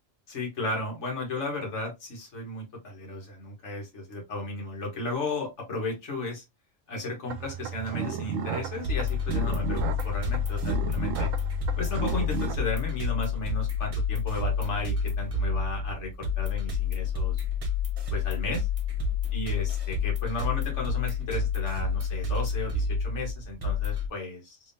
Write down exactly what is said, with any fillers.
Sí, claro. Bueno, yo la verdad sí soy muy totalero, o sea, nunca he sido así de pago mínimo. Lo que luego aprovecho es hacer compras que sean a meses sin intereses y así pues ya no me preocupo realmente, o sea, simplemente pues tampoco intento excederme, mido más o menos cuánto tiempo me va a tomar y qué tanto me va a recortar de mis ingresos pues al mes. Y este, que pues normalmente cuando son meses sin intereses te da, no sé, doce o dieciocho meses, entonces pues